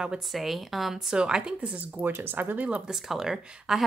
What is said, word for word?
I would say. Um, so I think this is gorgeous. I really love this color. I have